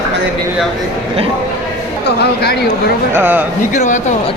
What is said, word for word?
તો હાવ ગાડીઓ બરોબર નીકળવા તો